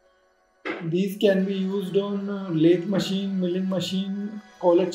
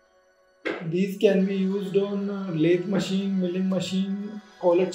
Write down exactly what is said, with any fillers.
These can be used on uh, lathe machine, milling machine, collet